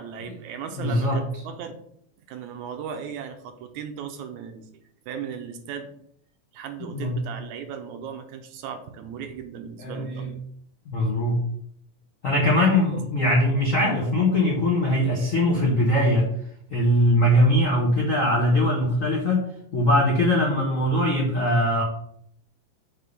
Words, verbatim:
والّا هيبقى يعني مثلًا لمّا كانت بالضبط. أعتقد كان الموضوع إيه يعني خطوتين توصل من ال فاهم، من الإستاد لحد الأوتيل بالضبط. بتاع اللعيبة، الموضوع ما كانش صعب، كان مريح جدًا بالنسبة لهم طبعًا. مضبوط. أنا كمان يعني مش عارف ممكن يكون هيقسّموا في البداية المجاميع وكده على دول مختلفة، وبعد كده لمّا الموضوع يبقى